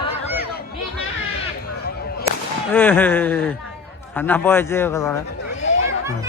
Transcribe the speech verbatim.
Hey, anak boy je kau